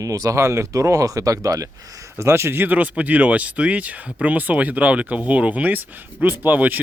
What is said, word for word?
ну, загальних дорогах і так далі. Значить, гідророзподілювач стоїть, примусова гідравліка вгору-вниз, плюс